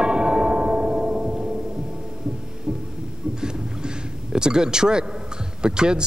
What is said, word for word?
It's a good trick, but kids